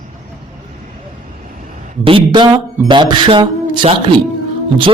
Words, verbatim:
বিদ্যা, ব্যবসা, চাকরি